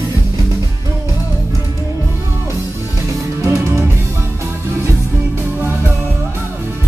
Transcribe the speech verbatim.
(no speech)